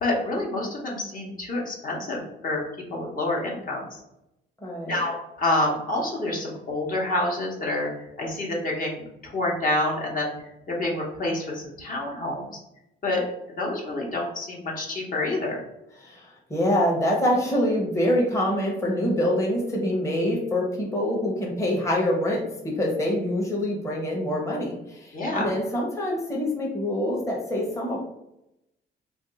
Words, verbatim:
but really most of them seem too expensive for people with lower incomes. Right. Now, um, also there's some older houses that are, I see that they're getting torn down and then they're being replaced with some townhomes, but those really don't seem much cheaper either. Yeah, that's actually very common for new buildings to be made for people who can pay higher rents because they usually bring in more money. And Yeah. then sometimes cities make rules that say some